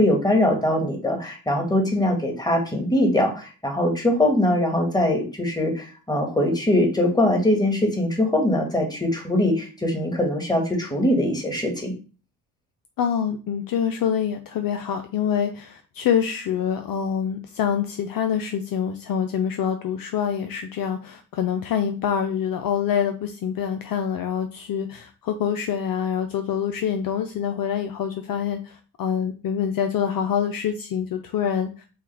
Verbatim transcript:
有干扰到你的，然后都尽量给它屏蔽掉。然后之后呢，然后再就是，呃，回去就是过完这件事情之后呢，再去处理，就是你可能需要去处理的一些事情。哦，你这个说的也特别好，因为确实，嗯，像其他的事情，像我前面说到读书啊，也是这样，可能看一半儿就觉得哦累了不行，不想看了，然后去喝口水啊，然后走走路，吃点东西，那回来以后就发现，嗯，原本在做的好好的事情，就突然